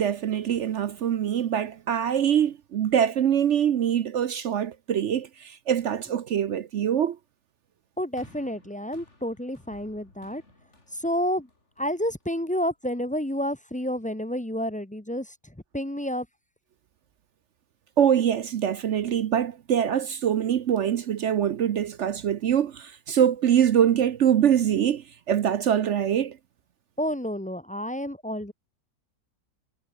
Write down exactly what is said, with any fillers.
definitely enough for me, but I definitely need a short break if that's okay with you. Oh, definitely. I'm totally fine with that. So I'll just ping you up whenever you are free or whenever you are ready. Just ping me up. Oh, yes, definitely. But there are so many points which I want to discuss with you. So please don't get too busy if that's all right. Oh, no, no. I am always